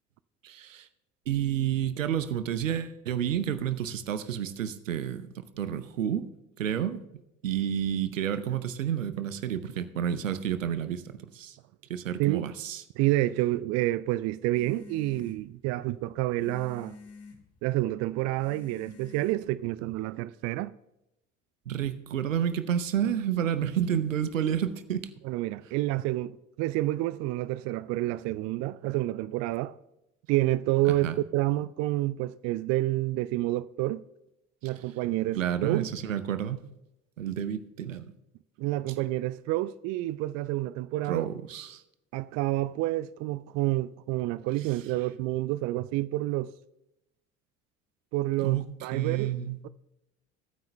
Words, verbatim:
Y Carlos, como te decía, yo vi, creo que en tus estados que subiste este Doctor Who, creo, y quería ver cómo te está yendo con la serie, porque, bueno, ya sabes que yo también la he visto, entonces, quiero saber cómo Sí, vas. sí, de hecho, eh, pues viste bien y ya justo acabé la, la segunda temporada y vi el especial y estoy comenzando la tercera. Recuérdame qué pasa para no intentar spoilearte. Bueno, mira, en la segunda, recién voy comenzando la tercera, pero en la segunda, la segunda temporada, tiene todo este Ajá, trama con, pues es del décimo doctor, la compañera es claro, eso Rose, sí me acuerdo. El David Tennant. la compañera es Rose y pues la segunda temporada Rose. acaba pues como con, con una colisión entre dos mundos, algo así por los, por los Ok. cyber,